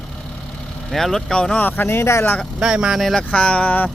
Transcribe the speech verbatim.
เนี่ยรถเก่าเนาะคันนี้ได้ได้มาในราคา